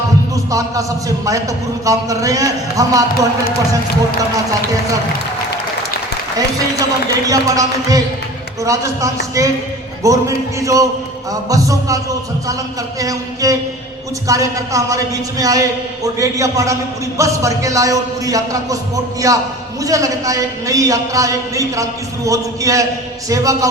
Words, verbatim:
हिंदुस्तान का सबसे महत्वपूर्ण काम कर रहे हैं, हम आपको हंड्रेड परसेंट सपोर्ट करना चाहते हैं सर। ऐसे ही जब हम डेडियापाड़ा में थे तो राजस्थान स्टेट गवर्नमेंट की जो बसों का जो संचालन करते हैं उनके कुछ कार्यकर्ता हमारे बीच में आए और डेडियापाड़ा में पूरी बस भर के लाए और पूरी यात्रा को सपोर्ट किया। मुझे लगता है एक नई यात्रा, एक नई क्रांति शुरू हो चुकी है। सेवा का